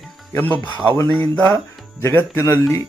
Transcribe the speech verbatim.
ಎಂಬ ಭಾವನೆಯಿಂದ ಜಗತ್ತಿನಲ್ಲಿ